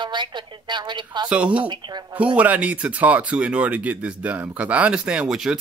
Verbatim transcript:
records, it's not really possible so who, for me to remove who would I need to talk to in order to get this done? Because I understand what you're